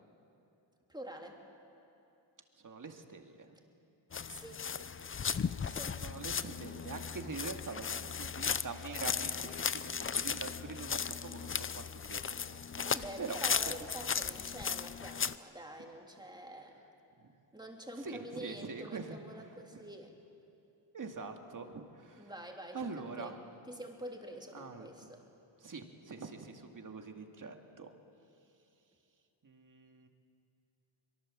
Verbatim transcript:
Plurale. Sono le stelle. Sono le stelle, anche se in realtà non sta meramente vita spirito da tutto mondo quanto però però non c'è una classe, dai, non c'è non c'è un sì, caminetto sì, sì. Mettiamola così. Esatto. Vai, vai. Allora, ti sei un po' ripreso con ah, questo. Sì, sì, sì, sì, subito così di getto.